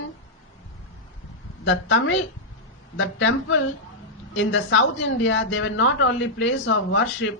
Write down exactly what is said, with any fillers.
the Tamil, the temple in the South India, they were not only place of worship,